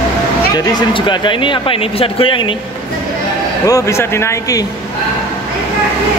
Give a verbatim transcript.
Jadi sini juga ada ini apa ini? Bisa digoyang ini? Oh, bisa dinaiki.